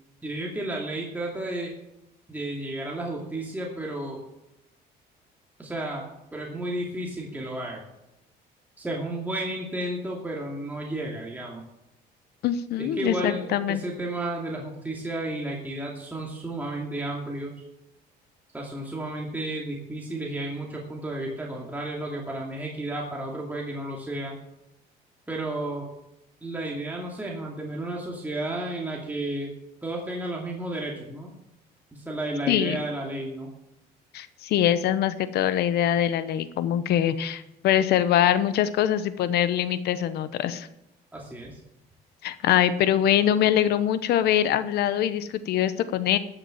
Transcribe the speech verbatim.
Yo digo que la ley trata de, de llegar a la justicia, pero, o sea, pero es muy difícil que lo haga. O sea, es un buen intento, pero no llega, digamos. Es Ujú, que igual ese exactamente. tema de la justicia y la equidad son sumamente amplios, o sea, son sumamente difíciles y hay muchos puntos de vista contrarios. Lo que para mí es equidad, para otro puede que no lo sea. Pero la idea, no sé, es mantener una sociedad en la que todos tengan los mismos derechos, ¿no? Esa es la, la idea de Sí, la ley, ¿no? sí, esa es más que todo la idea de la ley, como que preservar muchas cosas y poner límites en otras. Así es. Ay, pero bueno, me alegró mucho haber hablado y discutido esto con él.